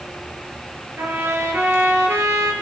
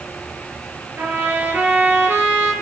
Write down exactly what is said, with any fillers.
(no speech)